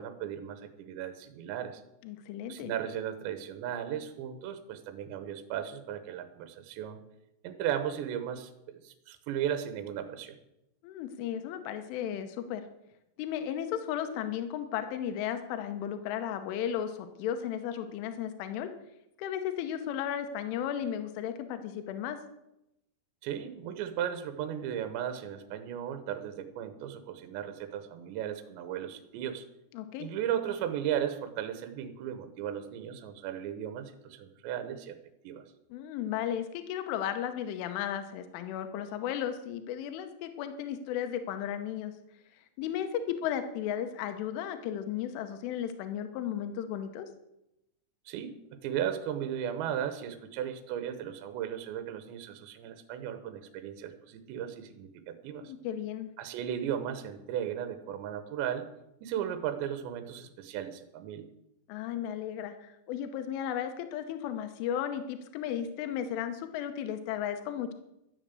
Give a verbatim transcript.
a pedir más actividades similares. Excelente. Cocinar recetas tradicionales juntos, pues también abrió espacios para que la conversación entre ambos idiomas pues, fluyera sin ninguna presión. Mm, sí, eso me parece súper. Dime, ¿en esos foros también comparten ideas para involucrar a abuelos o tíos en esas rutinas en español? Es que a veces ellos solo hablan español y me gustaría que participen más. Sí, muchos padres proponen videollamadas en español, tardes de cuentos o cocinar recetas familiares con abuelos y tíos. ¿Ok? Incluir a otros familiares fortalece el vínculo y motiva a los niños a usar el idioma en situaciones reales y afectivas. Mm, vale, es que quiero probar las videollamadas en español con los abuelos y pedirles que cuenten historias de cuando eran niños. Dime, ¿ese tipo de actividades ayuda a que los niños asocien el español con momentos bonitos? Sí, actividades con videollamadas y escuchar historias de los abuelos ayuda a que los niños asocien el español con experiencias positivas y significativas. Qué bien. Así el idioma se integra de forma natural y se vuelve parte de los momentos especiales en familia. Ay, me alegra. Oye, pues mira, la verdad es que toda esta información y tips que me diste me serán súper útiles. Te agradezco mucho.